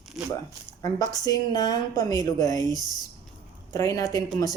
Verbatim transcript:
Diba? Unboxing ng pamelo guys. Try natin kung